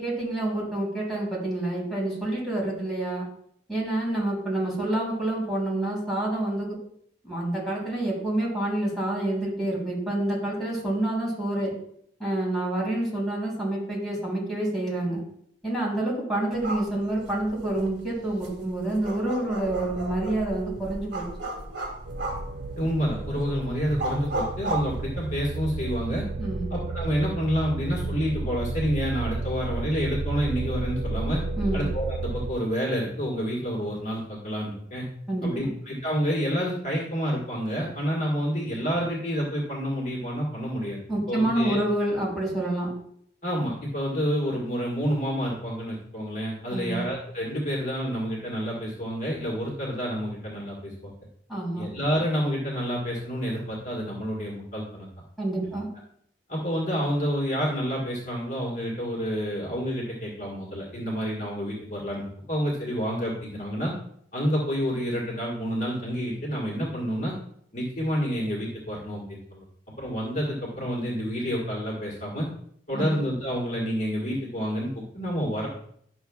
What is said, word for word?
கேட்டீங்களா? ஒருத்தவங்க கேட்டாங்க பார்த்தீங்களா? இப்ப நீ சொல்லிட்டு வர்றது இல்லையா? ஏன்னா, நம்ம இப்ப நம்ம சொல்லாம கொள்ளாம போனோம்னா, சாதம் வந்து ம அந்த காலத்துல எப்பவுமே பானையில சாதம் இருந்துகிட்டே இருக்கும். இப்ப இந்த காலத்துல சொன்னா தான் சோறே. அ நான் வரேன்னு சொன்னா தான் சமைப்பேங்க சமைக்கவே செய்றாங்க. ஏன்னா, அந்த அளவுக்கு பணத்துக்கு நீங்க சொன்ன மாரி பணத்துக்கு ஒரு முக்கியத்துவம் குடுக்கும்போது, அந்த உறவுகளோட ஒரு மரியாதை வந்து குறைஞ்சு போச்சு. உண்மதான். உறவுகள் மரியாதை குறைஞ்சு போச்சு. அவங்க அப்படித்தான் பேசவும் செய்வாங்க. ம். அப்ப நம்ம என்ன பண்ணலாம் அப்படின்னா, சொல்லிட்டு போலாம். சரிங்க நான் அடுத்த வாரம் வரேன். இல்ல எடுத்தோனே இன்னைக்கு வரேன்னு சொல்லாம, அடுத்த ம். வாரம் அந்த பக்கம் ஒரு வேலை இருக்கு. உங்க வீட்ல ஒரு 1 நாள் தங்கலாம்னு இருக்கேன். கண்டிப்பா. அப்படின்னு சொல்லிட்டு அவங்க எல்லாரும் தயக்கமா இருப்பாங்க. ஆனா நம்ம வந்து எல்லார்கிட்டயும் இத போய் பண்ண முடியுமான்னா, பண்ண முடியாது. இப்போ முக்கியமான வந்து உறவுகள் அப்படி சொல்லலாம். ஆமா. இப்ப வந்து ஒரு ஒரு மூணு மாமா இருப்பாங்கன்னு வச்சுக்கோங்களேன். அதுல ம். யாராவது ரெண்டு பேர் தான் நம்மகிட்ட நல்லா பேசுவாங்க. இல்ல ஒருத்தர் தான் நம்மகிட்ட நல்லா பேசுவாங்க. ஆமா. எல்லாரும் நம்மகிட்ட நல்லா பேசணும்னு எதிர்பார்த்தா, அது நம்மளுடைய முட்டாள்தனம் தான். கண்டிப்பா. இல்லைங்களா? அப்போ வந்து அவங்க யார் நல்லா பேசுறாங்களோ, அவங்க கிட்ட ஒரு அவங்க கிட்ட கேட்கலாம் முதல்ல. இந்த மாரி நான் உங்க வீட்டுக்கு வரலான்னு இருக்கப்போ, அவங்க சரி வாங்க அப்படிங்கிறாங்கன்னா, அங்க போய் ஒரு இரண்டு நாள், மூணு நாள் தங்கிக்கிட்டு நாம என்ன பண்ணணும்னா, நிச்சயமா நீங்க எங்க வீட்டுக்கு வரணும் அப்படின்னு சொல்லணும். அப்புறம் வந்ததுக்கு அப்புறம் வந்து இந்த வீடியோ கால்லாம் பேசாம, ம். தொடர்ந்து வந்து அவங்கள நீங்க எங்க வீட்டுக்கு வாங்கன்னு கூப்பிட்டு நாம வரணும்.